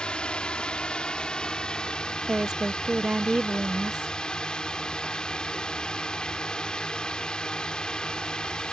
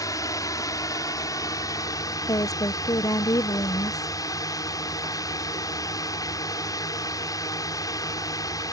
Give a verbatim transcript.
There is both good and evil in this.